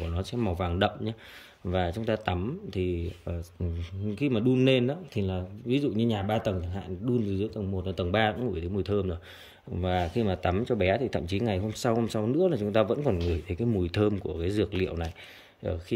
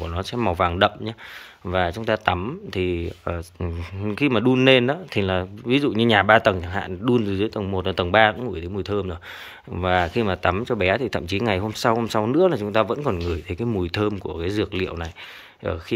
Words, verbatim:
của nó sẽ màu vàng đậm nhé. Và chúng ta tắm thì uh, khi mà đun lên đó thì là ví dụ như nhà ba tầng chẳng hạn, đun từ dưới tầng một đến tầng ba cũng ngửi thấy mùi thơm rồi. Và khi mà tắm cho bé thì thậm chí ngày hôm sau hôm sau nữa là chúng ta vẫn còn ngửi thấy cái mùi thơm của cái dược liệu này. Uh, khi